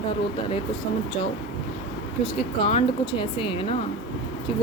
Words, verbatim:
रोता रहे तो समझ जाओ कि उसके कांड कुछ ऐसे हैं ना कि वो